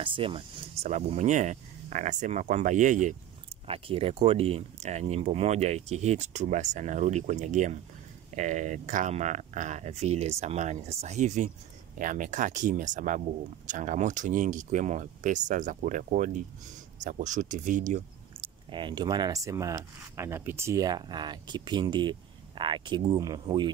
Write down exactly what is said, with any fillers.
anasema, sababu mwenyewe anasema kwamba yeye akirekodi uh, nyimbo moja ikihit tu basi anarudi kwenye game uh, kama uh, vile zamani. Sasa hivi uh, amekaa kimya sababu changamoto nyingi ikiwemo pesa za kurekodi, za kushuti video. Uh, ndio maana anasema anapitia uh, kipindi uh, kigumu huyu